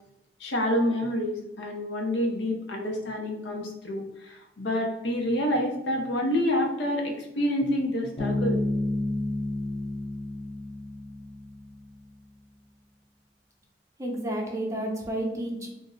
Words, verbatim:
shallow memories, and one day deep understanding comes through. But we realize that only after experiencing the struggle. Exactly, that's why teach